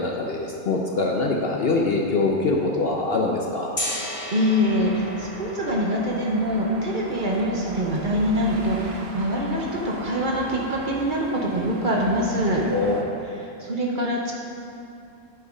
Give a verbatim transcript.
中でスポーツから何か良い影響を受けることはあるんですか？ええ、スポーツが苦手でも、テレビやニュースで話題になると、周りの人と会話のきっかけになることがよくあります。おそれから